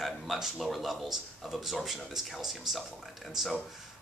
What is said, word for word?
had much lower levels of absorption of this calcium supplement. And so